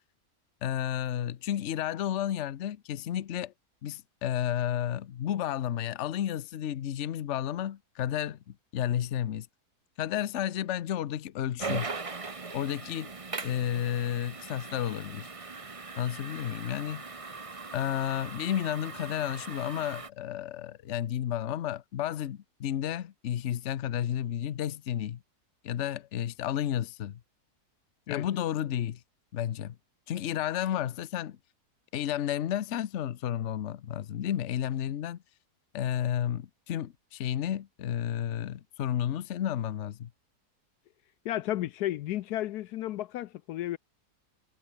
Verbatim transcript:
Ee, çünkü irade olan yerde kesinlikle biz ee, bu bağlama, yani alın yazısı diye diyeceğimiz bağlama kader yerleştiremeyiz. Kader sadece bence oradaki ölçü, oradaki ee, kısaslar olabilir. Anlatabiliyor muyum? Yani ee, benim inandığım kader anlayışı bu ama ee, yani dini bağlam ama bazı dinde e, Hristiyan kadercileri bildiği destiny ya da e, işte alın yazısı. Ya Evet. bu doğru değil bence. Çünkü iraden varsa sen eylemlerinden sen sor- sorumlu olman lazım değil mi? Eylemlerinden eee, tüm şeyini eee sorumluluğunu senin alman lazım. Ya tabii şey din çerçevesinden bakarsak oluyor.